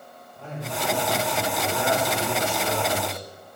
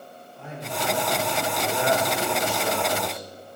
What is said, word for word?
I am